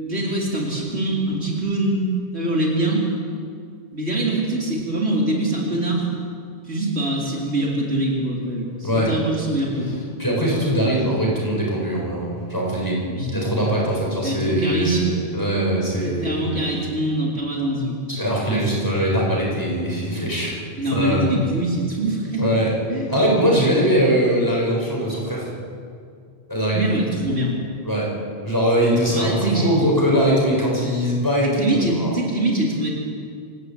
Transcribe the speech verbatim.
Glen West, un petit con, un petit clown, là on l'aime bien. Mais derrière, le truc, c'est que vraiment au début, c'est un connard. Puis juste, bah, c'est le meilleur pote de Rick, quoi. C'est ouais. littéralement son meilleur pote. Puis après, surtout, Daryl, en vrai, tout le monde est pour lui. Hein. Genre, il, est, il a trop d'impact en fait. Genre, c'est. Ouais, c'est. Clairement, carré tout le monde en permanence. Alors qu'il a juste toléré l'arbalète et les flèches. Non, mais avec des couilles, c'est tout, frère. Ouais. Ah ouais, moi, j'ai bien aimé euh, la rédemption de son frère. Daryl. Ouais, il est trop bien. Ouais. Genre, il était ça, un gros gros connard et tout, et quand il se bat et tout. Limite, j'ai trouvé